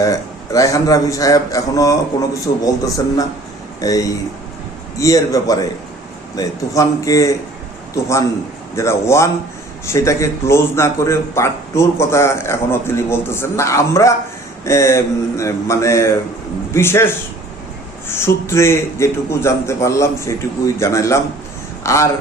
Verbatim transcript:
রায়হান রাফি সাহেব এখনও কোনো কিছু বলতেছেন না এই ইয়ের ব্যাপারে, তুফানকে তুফান যেটা ওয়ান সেটাকে ক্লোজ না করে পার্ট টুর কথা এখনও তিনি বলতেছেন না। আমরা মানে বিশেষ সূত্রে যেটুকু জানতে পারলাম সেটুকুই জানাইলাম। আর